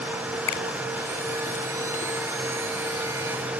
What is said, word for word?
(no speech)